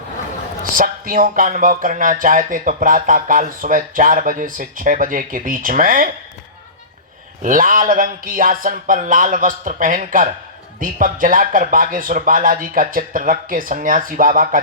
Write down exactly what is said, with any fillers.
शक्तियों का अनुभव करना चाहते तो प्रातः काल सुबह चार बजे से छह बजे के बीच में लाल रंग की आसन पर लाल वस्त्र पहनकर दीपक जलाकर बागेश्वर बालाजी का चित्र रख के सन्यासी बाबा का